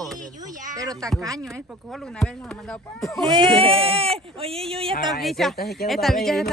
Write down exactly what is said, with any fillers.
Oye, Yuya. Pero tacaño es, porque solo una vez nos ha mandado papá. Eh, oye, Yuya, esta bicha, esta bicha